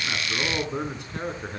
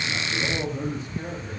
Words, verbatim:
After all, Bernard's character